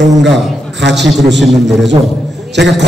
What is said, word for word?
뭔가 같이 부를 수 있는 노래죠. 제가